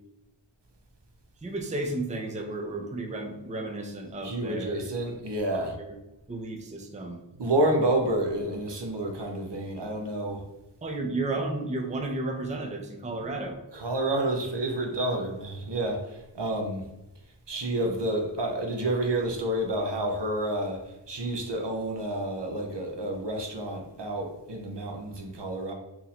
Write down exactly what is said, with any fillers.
You would say some things that were, were pretty rem reminiscent of Q adjacent, yeah. belief system. Lauren Boebert in, in a similar kind of vein. I don't know. Oh, you're your own. You're one of your representatives in Colorado. Colorado's favorite daughter. Yeah. Um, she of the. Uh, did you ever hear the story about how her? Uh, she used to own uh, like a, a restaurant out in the mountains in Colorado.